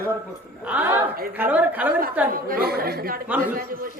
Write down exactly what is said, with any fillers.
కలవరి కలవరిస్తాను మనసు